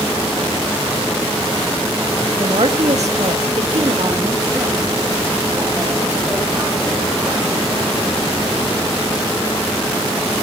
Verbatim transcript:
Morpheus kept picking on his friend.